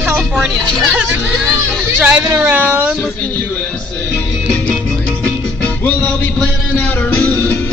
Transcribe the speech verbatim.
California, I guess. Driving around. Listening. We'll all be planning out a route.